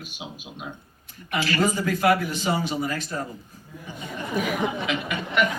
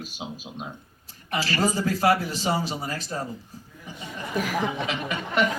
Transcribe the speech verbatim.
songs on that. And will there be fabulous songs on the next album?